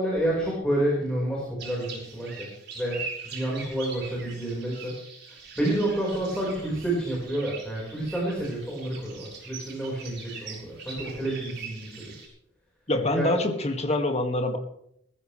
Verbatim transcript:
Eğer çok böyle inanılmaz popüler bir festivalse ve dünyanın kolay ulaşabildiği yerindeyse belli bir noktadan sonra sadece turistler için yapılıyor ya. Yani turistler ne seviyorsa onları koyuyorlar. Turistlerin ne hoşuna gidecekse onu koyuyorlar. Sanki otele gidip gibi hissediyorsun. Ya ben yani, daha çok kültürel olanlara